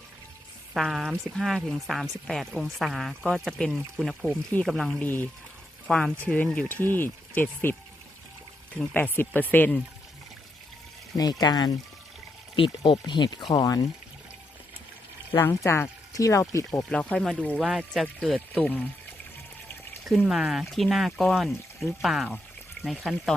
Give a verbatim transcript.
สามสิบห้าถึงสามสิบแปดองศาก็จะเป็นอุณหภูมิที่กำลังดีความชื้นอยู่ที่เจ็ดสิบถึงแปดสิบเปอร์เซ็นต์ในการปิดอบเห็ดขอนหลังจากที่เราปิดอบเราค่อยมาดูว่าจะเกิดตุ่มขึ้นมาที่หน้าก้อนหรือเปล่าในขั้นตอน